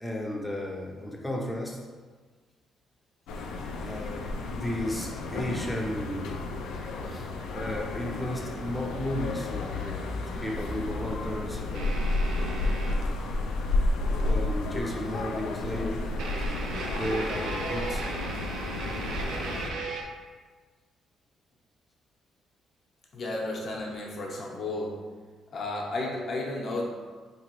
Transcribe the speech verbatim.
And uh, on the contrast, uh, these Asian uh, influenced mo- movies, like People People Hunters, um, Jason Bourne was late, they uh, hit. Yeah, I understand. I mean, for example, uh, I I don't know